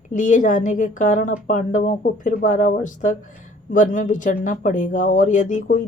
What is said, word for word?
लिए जाने के कारण अब पांडवों को फिर बारह वर्ष तक वन में विचरना पड़ेगा। और यदि कोई